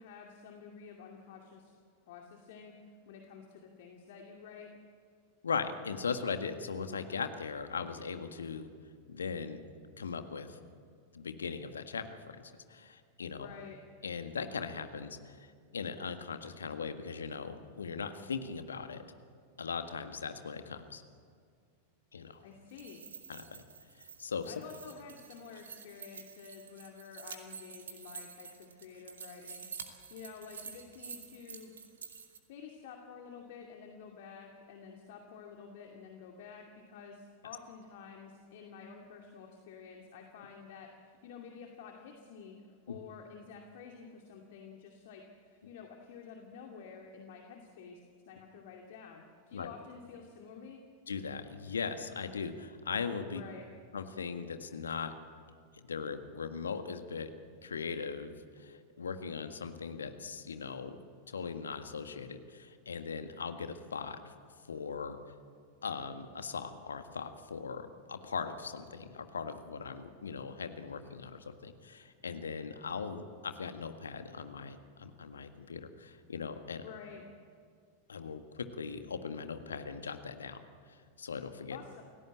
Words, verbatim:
have some degree of unconscious processing when it comes to the things that you write. Right, and so that's what I did. So once I got there, I was able to then come up with the beginning of that chapter, for instance, you know, Right. and that kind of happens in an unconscious kind of way because you know when you're not thinking about it, a lot of times that's when it comes, you know, I see. kind of thing. So, I've so also had similar experiences whenever I engage in my types of creative writing. You know, like you just need to maybe stop for a little bit and then go back, and then stop for a little bit and then go back, because oftentimes in my own personal experience, I find that, you know, maybe a thought hits me or an exact phrasing for something just like, you know, appears out of nowhere in my headspace and I have to write it down. Do you right. often feel similarly? Do that. Yes, I do. I will be Right. something that's not the re- remotest bit creative, working on something that's, you know, totally not associated. And then I'll get a thought for um, a song or a thought for a part of something or part of what I'm, you know, had been working on or something. And then I'll, I've got Notepad on my, on, on my computer, you know, and Right. I will quickly open my notepad and jot that down so I don't forget. Awesome.